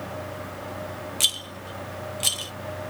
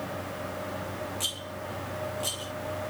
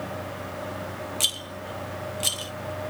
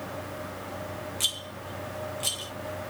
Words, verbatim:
(no speech)